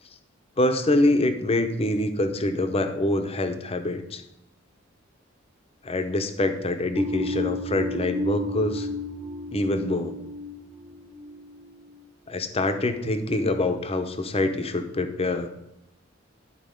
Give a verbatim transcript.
Personally, it made me reconsider my own health habits. And respect the dedication of frontline workers even more. I started thinking about how society should prepare